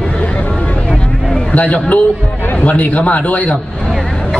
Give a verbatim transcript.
นายกดูวันนี้ก็มาด้วยครับ